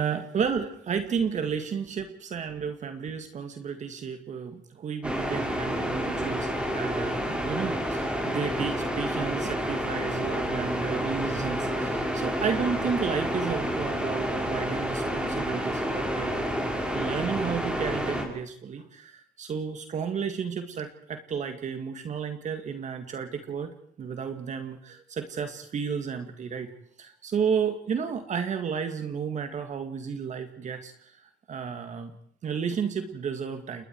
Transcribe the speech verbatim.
Uh, well, I think relationships and uh, family responsibility shape uh, who we become and choose. And uh, you know, they teach patience, sacrifice, love, and uh, resilience. So I don't think life is all about uh, avoiding responsibilities, but uh, learning how to carry them gracefully. So strong relationships act, act like an emotional anchor in a chaotic world. Without them, success feels empty, right? So, you know, I have realized no matter how busy life gets, uh, relationship deserve time.